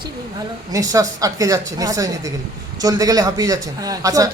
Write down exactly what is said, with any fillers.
ভালো নিঃশ্বাস আটকে যাচ্ছে নিঃশ্বাস নিতে গেলে চলতে গেলে হাঁপিয়ে যাচ্ছেন আচ্ছা